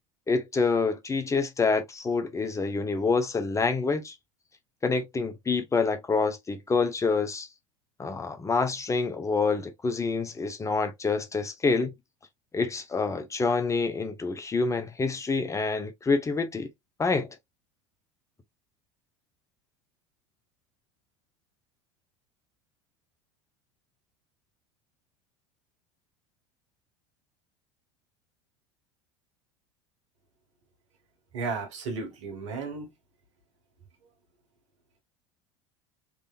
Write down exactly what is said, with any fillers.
It uh, teaches that food is a universal language connecting people across the cultures. Uh, mastering world cuisines is not just a skill, it's a journey into human history and creativity, right? Yeah, absolutely, man.